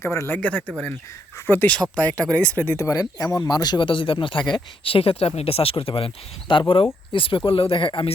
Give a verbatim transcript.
একেবারে লাগিয়ে থাকতে পারেন, প্রতি সপ্তাহে একটা করে স্প্রে দিতে পারেন, এমন মানসিকতা যদি আপনার থাকে সেই ক্ষেত্রে আপনি এটা চাষ করতে পারেন। তারপরেও স্প্রে করলেও দেখা আমি